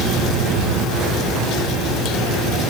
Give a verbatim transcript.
(no speech)